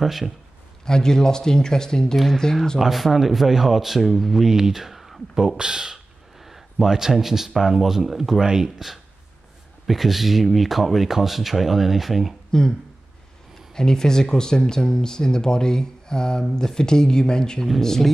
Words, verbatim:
depression. Had you lost interest in doing things? Or? I found it very hard to read books. My attention span wasn't great because you, you can't really concentrate on anything. Mm. Any physical symptoms in the body? Um, the fatigue you mentioned, sleep?